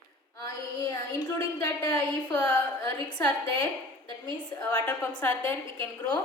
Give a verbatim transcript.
uh, including that uh, if uh, rigs are there, that means uh, water pumps are there, we can grow